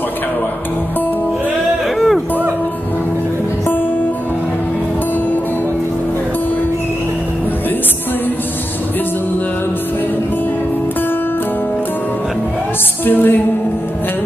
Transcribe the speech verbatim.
My Cadillac. This place is a landfill, spilling